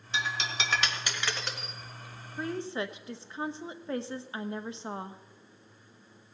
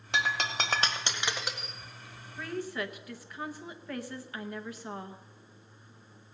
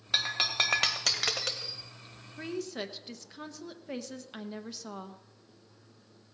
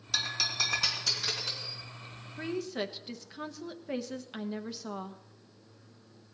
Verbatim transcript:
Three such disconsolate faces I never saw.